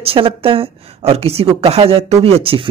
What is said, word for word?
अच्छा लगता है और किसी को कहा जाए तो भी अच्छी